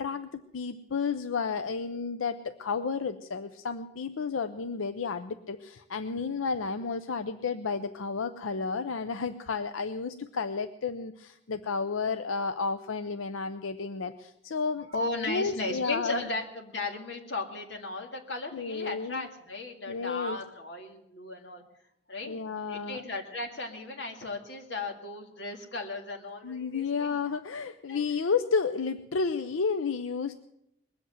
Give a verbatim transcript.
attract the peoples were in that cover itself. Some peoples are being very addicted, and meanwhile I'm also addicted by the cover color, and i col- I used to collect in the cover uh, oftenly when I'm getting that. So Oh, nice, yes, nice. Means uh, yeah. that the dairy milk chocolate and all, the color really Yes, attracts, right? The yes, dark royal blue and all, right? Really, yeah. it attracts. And even I searches uh, those dress colors and all previously. Yeah, we used to literally we used